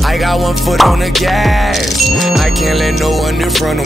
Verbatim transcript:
I got one foot on the gas. I can't let no one in front of me.